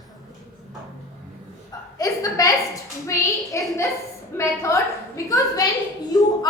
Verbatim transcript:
is the best way in this method, because when you